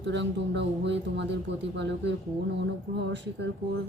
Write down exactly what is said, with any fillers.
সুতরাং তোমরা উভয়ে তোমাদের প্রতিপালকের কোন অনুগ্রহ অস্বীকার করবে?